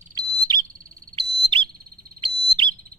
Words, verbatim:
(no speech)